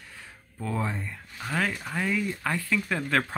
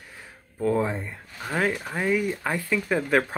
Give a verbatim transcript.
Boy, I I I think that they're probably